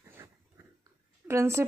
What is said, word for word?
principal